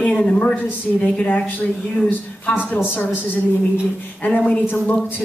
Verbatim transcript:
in an emergency, they could actually use hospital services in the immediate. And then we need to look to